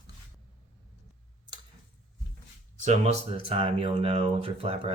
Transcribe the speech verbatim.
So most of the time you'll know if your flat